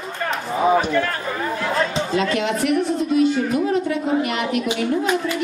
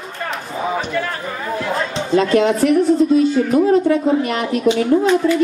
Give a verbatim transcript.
La chiave accesa sostituisce il numero tre Corniati con il numero tre